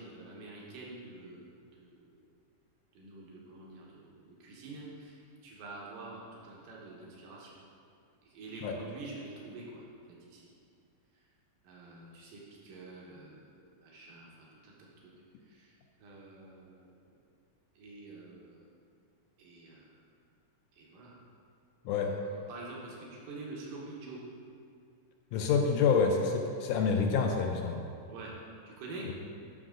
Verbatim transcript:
américaine de, de, nos, de, comment dire, de, de cuisine, tu vas avoir tout un tas d'inspirations. Et les ouais. produits, je vais les trouver quoi, en fait, ici. Euh, tu sais, pickle, euh, machin, enfin tout un tas de trucs. Euh, et, euh, et, euh, et voilà. Ouais. Par exemple, est-ce que tu connais le Sloppy Joe? Le Sloppy Joe, ouais, c'est américain, ça, il me semble. Ouais, tu connais?